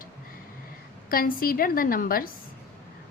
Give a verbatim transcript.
Consider the numbers